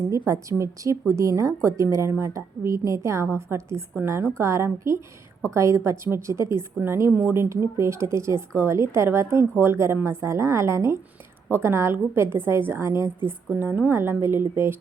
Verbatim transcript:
పచ్చిమిర్చి, పుదీనా, కొత్తిమీర అనమాట. వీటిని అయితే హాఫ్ హాఫ్ కట్ తీసుకున్నాను. కారంకి ఒక ఐదు పచ్చిమిర్చి అయితే తీసుకున్నాను. ఈ మూడింటిని పేస్ట్ అయితే చేసుకోవాలి. తర్వాత ఇంక హోల్ గరం మసాలా, అలానే ఒక నాలుగు పెద్ద సైజు ఆనియన్స్ తీసుకున్నాను. అల్లం వెల్లుల్లి పేస్ట్